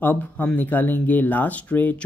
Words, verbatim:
अब हम निकालेंगे लास्ट रे